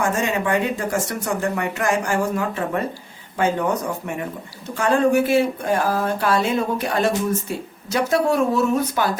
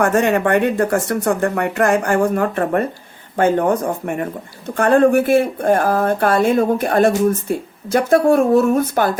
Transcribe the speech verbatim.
father and abided the customs of the, my tribe, I was not troubled by laws of manner. तो काले लोगों के काले लोगों के अलग रूल्स थे, जब तक वो वो रूल्स पालता